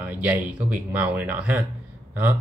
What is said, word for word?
uh, dày, có viền màu này nọ ha. Đó.